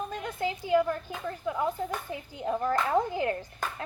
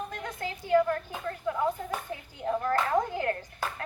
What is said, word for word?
Not only the safety of our keepers, but also the safety of our alligators. I'm